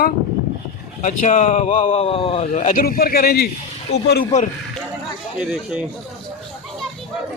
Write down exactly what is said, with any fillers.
अच्छा वाह वाह वाह वाह, इधर ऊपर करें जी, ऊपर ऊपर, ये देखें